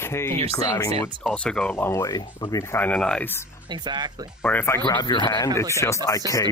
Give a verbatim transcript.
K grabbing would also go a long way. It would be kind of nice. Exactly. Or if I grab your hand, it's like just I K